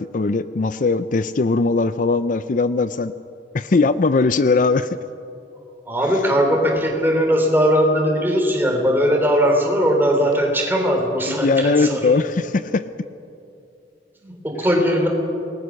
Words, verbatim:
öyle masaya deske vurmalar falanlar filanlar sen yapma böyle şeyler abi. Abi kargo paketlerine nasıl davrandığını biliyorsun yani. Bana öyle davransalar oradan zaten çıkamazdım o saatten yani evet, sonra. O kolyenin